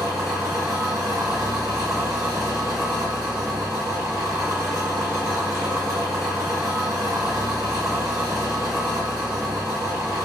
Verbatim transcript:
(no speech)